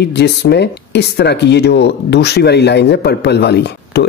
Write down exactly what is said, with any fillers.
जिसमें इस तरह की ये जो दूसरी वाली लाइन है पर्पल वाली, तो